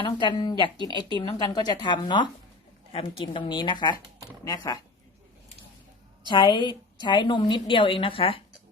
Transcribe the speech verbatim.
น้องกันอยากกินไอติมน้องกันก็จะทำเนาะทำกินตรงนี้นะคะเนี่ยค่ะใช้ใช้นมนิดเดียวเองนะคะ